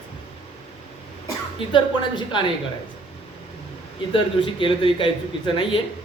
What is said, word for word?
इतर कोणा दिवशी का नाही करायचं? इतर दिवशी केलं तरी काही चुकीचं नाही आहे.